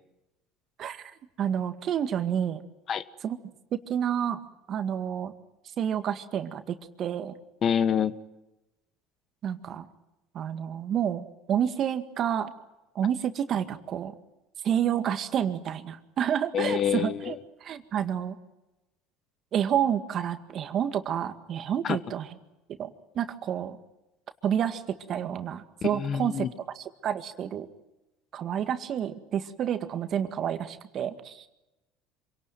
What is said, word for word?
あの、近所に、はい。すごく素敵な、あの、西洋菓子店ができて、えー、なんか、あの、もう、お店が、お店自体がこう、西洋菓子店みたいな。すごい、えあの、絵本から、絵本とか、絵本って言うと変だけど、なんかこう、飛び出してきたような、ー、すごくコンセプトうがしっかりしている、可愛らしいディスプレイとかも全部可愛らしくて、